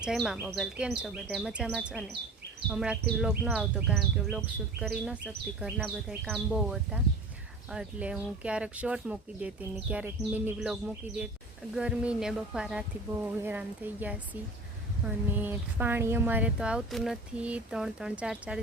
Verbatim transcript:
જય માં મોબાઈલ કેમ છો બધા મજામાં છો ને? હમણાંથી વ્લોગ ન આવતો કારણ કે વ્લોગ શૂટ કરી ન શકતી, ઘરના બધા કામ બહુ હતા એટલે હું ક્યારેક શોર્ટ મૂકી દેતી ને ક્યારેક મિની વ્લોગ મૂકી દેતી। ગરમીને બફારાથી બહુ હેરાન થઈ ગયા છીએ અને પાણી અમારે તો આવતું નથી, ત્રણ ત્રણ ચાર ચાર